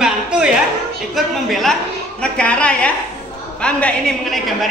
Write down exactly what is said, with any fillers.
Bantu ya, ikut membela negara ya. Paham nggak ini mengenai gambar